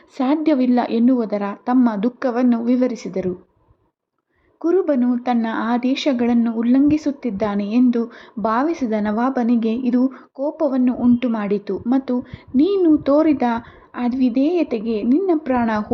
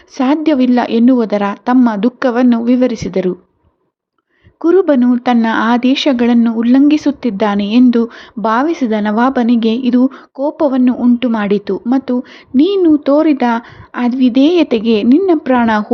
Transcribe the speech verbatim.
ಸಾಧ್ಯವಿಲ್ಲ ಎನ್ನುವುದರ ತಮ್ಮ ದುಃಖವನ್ನು ವಿವರಿಸಿದರು. ಕುರುಬನು ತನ್ನ ಆದೇಶಗಳನ್ನು ಉಲ್ಲಂಘಿಸುತ್ತಿದ್ದಾನೆ ಎಂದು ಭಾವಿಸಿದ ನವಾಬನಿಗೆ ಇದು ಕೋಪವನ್ನು ಉಂಟು ಮಾಡಿತು ಮತ್ತು ನೀನು ತೋರಿದ ಅವಿಧೇಯತೆಗೆ ನಿನ್ನ ಪ್ರಾಣ